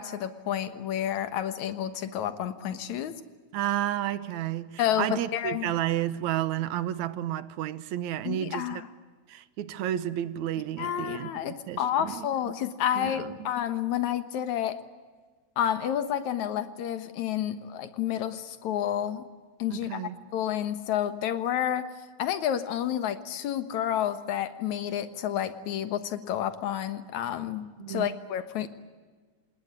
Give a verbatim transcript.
to the point where I was able to go up on pointe shoes. Ah, okay. So, I did do ballet as well, and I was up on my points, and yeah, and you yeah. just have your toes would be bleeding yeah, at the end. Of the it's session. awful because I, yeah. um, when I did it, um, it was like an elective in like middle school and junior okay. high school, and so there were, I think there was only like two girls that made it to like be able to go up on, um, to like wear point